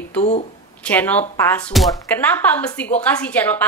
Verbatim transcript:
itu channel password. Kenapa mesti gue kasih channel password?